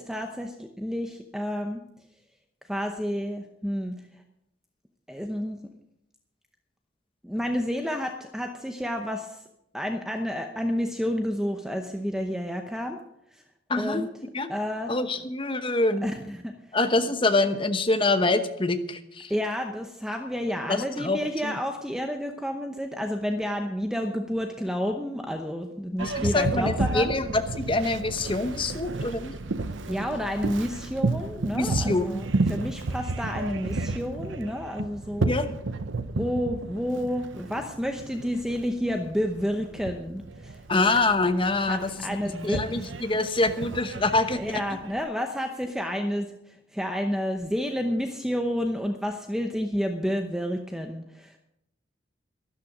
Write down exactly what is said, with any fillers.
tatsächlich ähm, quasi, hm, ähm, meine Seele hat, hat sich ja was, ein, eine, eine Mission gesucht, als sie wieder hierher kam. Aha, und, ja. äh, oh, schön. Ach, das ist aber ein, ein schöner Weitblick. Ja, das haben wir ja alle, die wir hier auf die Erde gekommen sind. Also wenn wir an Wiedergeburt glauben, also nicht also wieder glauben. Seele hat sich eine Mission gesucht, oder? Ja, oder eine Mission. Ne? Mission. Also für mich passt da eine Mission. Ne? Also so, ja. wo, wo, was möchte die Seele hier bewirken? Ah, ja, das ist eine sehr wichtige, sehr gute Frage. Ja, ne, was hat sie für eine, für eine Seelenmission und was will sie hier bewirken?